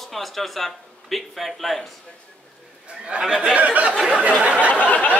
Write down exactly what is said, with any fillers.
Toastmasters are big fat liars. I'm a big